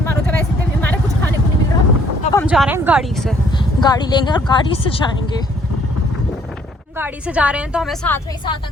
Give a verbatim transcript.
मानो जब ऐसे भी हमारे कुछ खाने को नहीं मिल रहा। अब हम जा रहे हैं गाड़ी से, गाड़ी लेंगे और गाड़ी से जाएंगे। गाड़ी से जा रहे हैं तो हमें साथ में ही साथ